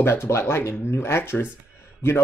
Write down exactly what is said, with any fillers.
back to Black Lightning, the new actress, you know,